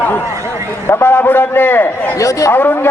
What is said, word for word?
डबाळा बुडातले आवरून